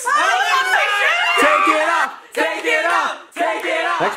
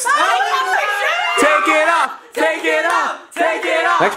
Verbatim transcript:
Take it off! Take it off! Take it off!